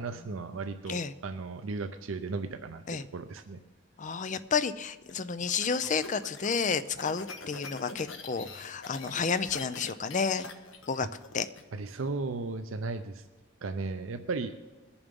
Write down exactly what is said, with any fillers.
話すのは割と、ええ、あの留学中で伸びたかなっていうところですね。ええ、ああ、やっぱりその日常生活で使うっていうのが結構あの早道なんでしょうかね、語学って。やっぱりそうじゃないですかね。やっぱり